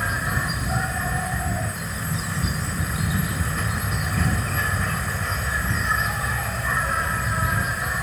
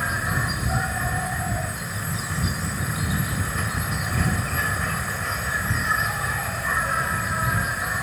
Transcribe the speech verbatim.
(no speech)